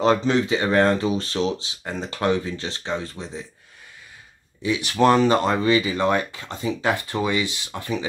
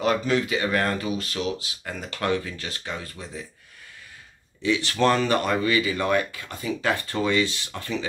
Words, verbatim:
I've moved it around all sorts, and the clothing just goes with it. It's one that I really like. I think Daft Toys, I think they